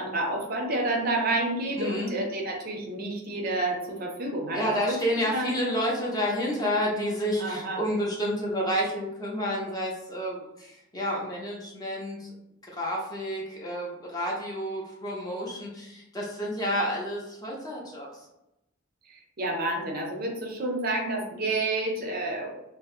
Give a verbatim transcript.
anderer Aufwand, der dann da reingeht und, Mhm. äh, den natürlich nicht jeder zur Verfügung hat. Ja, Also, da so stehen ja viele Zustand Leute dahinter, die sich Aha. um bestimmte Bereiche kümmern, sei es, äh, ja, Management, Grafik, äh, Radio, Promotion. Das sind ja alles Vollzeitjobs. Ja, Wahnsinn. Also, würdest du schon sagen, das Geld, äh